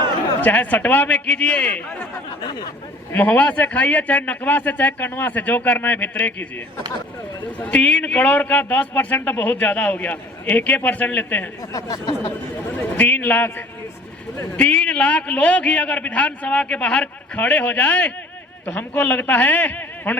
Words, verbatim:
चाहे सटवा में कीजिए, मुहवा से खाइए, चाहे नकवा से, चाहे कनवा से, जो करना है भितरे कीजिए। तीन करोड़ का दस परसेंट तो बहुत ज्यादा हो गया, एक ही परसेंट लेते हैं। तीन लाख तीन लाख लोग ही अगर विधानसभा के बाहर खड़े हो जाए तो हमको लगता है